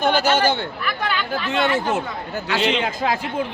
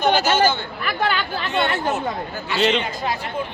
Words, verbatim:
তাহলে দেওয়া যাবে একবার একশো আশি পড়বে।